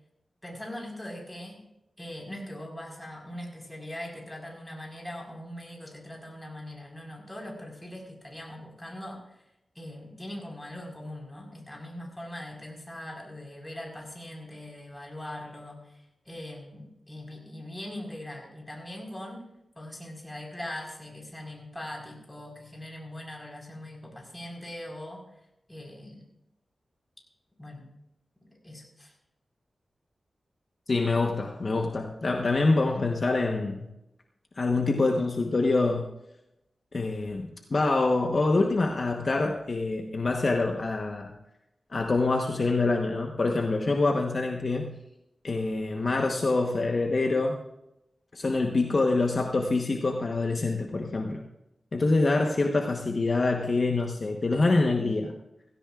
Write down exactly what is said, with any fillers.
Pensando en esto de que eh, no es que vos vas a una especialidad y te tratan de una manera o un médico te trata de una manera, no, no, todos los perfiles que estaríamos buscando eh, tienen como algo en común, ¿no? Esta misma forma de pensar, de ver al paciente, de evaluarlo, eh, y, y bien integral, y también con conciencia de clase, que sean empáticos, que generen buena relación médico-paciente o, eh, bueno, eso. Sí, me gusta, me gusta. Ta- También podemos pensar en algún tipo de consultorio, eh, va, o, o de última, adaptar eh, en base a, lo- a, a cómo va sucediendo el año, ¿no? Por ejemplo, yo puedo pensar en que eh, marzo, febrero son el pico de los aptos físicos para adolescentes, por ejemplo. Entonces, dar cierta facilidad a que, no sé, te los dan en el día.